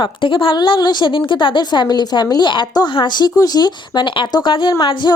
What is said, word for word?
সব থেকে ভালো লাগলো সেদিনকে তাদের ফ্যামিলি ফ্যামিলি এত হাসি খুশি, মানে এত কাজের মাঝেও